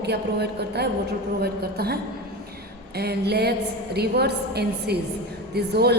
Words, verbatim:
क्या प्रोवाइड करता है? वाटर प्रोवाइड करता है. And lakes, reverse and seize, this all